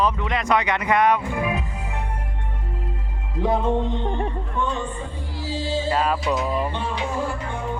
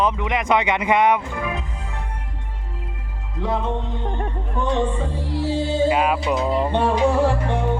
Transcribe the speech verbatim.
พร้อมดูแลซอยกันครับครับผม